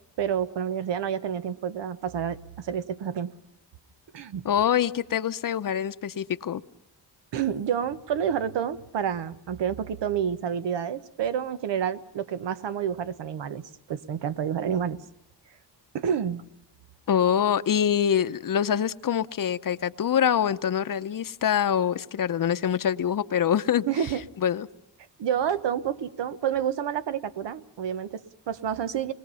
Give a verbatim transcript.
pero con la universidad no, ya tenía tiempo para pasar a hacer este pasatiempo. Oh, ¿y qué te gusta dibujar en específico? Yo suelo dibujar de todo para ampliar un poquito mis habilidades, pero en general lo que más amo dibujar es animales, pues me encanta dibujar animales. Oh, ¿y los haces como que caricatura o en tono realista? O es que la verdad no le sé mucho al dibujo, pero bueno. Yo de todo un poquito, pues me gusta más la caricatura, obviamente es pues, más sencilla